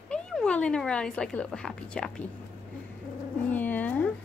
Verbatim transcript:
Are you rolling around? He's like a little happy chappy. Yeah.